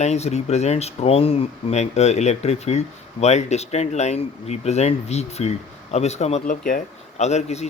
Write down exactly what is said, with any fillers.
lines represent strong electric field while distant line represent weak field. अब इसका मतलब क्या है, अगर किसी